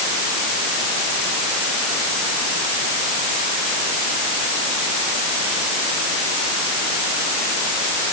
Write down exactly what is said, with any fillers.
(no speech)